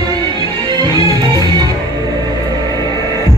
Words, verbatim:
(no speech)